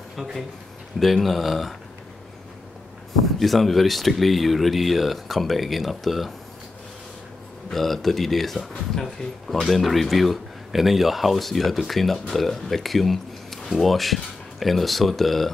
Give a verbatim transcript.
Okay. Then uh, this one very strictly you really uh, come back again after uh, thirty days. Uh. Okay. Or then the review, and then your house you have to clean up the vacuum, wash, and also the